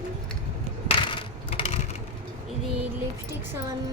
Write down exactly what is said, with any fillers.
ఇది లిప్స్టిక్స్ అవన్నీ